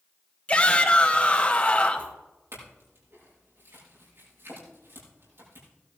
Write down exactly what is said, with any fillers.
Get off!